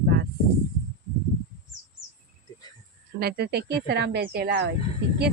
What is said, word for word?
बस नाही तर ते केसर आंब्याचे लावायचे. ते केसर